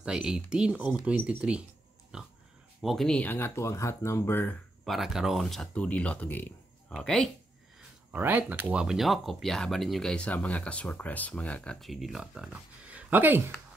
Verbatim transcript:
tay eighteen o twenty-three. No? Mo kini ang ato ang hot number para karon sa two D Lotto game. Okay? Alright, nakuha ba nyo? Kopyahan ba ninyo guys sa mga ka-short rest, mga ka three D Lotto. No? Okay,